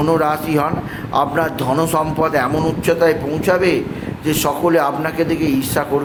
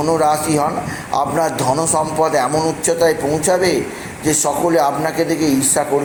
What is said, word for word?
ধনুরাশি হন, আপনার ধন সম্পদ এমন উচ্চতায় পৌঁছাবে যে সকলে আপনাকে দেখে ঈর্ষা করবে।